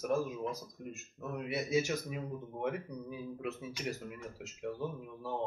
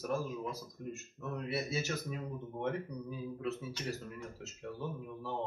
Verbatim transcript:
сразу же вас отключат. Ну, я, я честно не буду говорить, мне просто неинтересно, у меня нет точки озона, не узнавал.